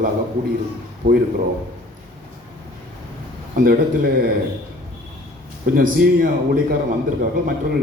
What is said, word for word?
கூடி போயிருக்கிறோம். அந்த இடத்துல கொஞ்சம் சீனியர் ஊழியக்காரன் வந்திருக்கார்கள். மற்றவர்கள்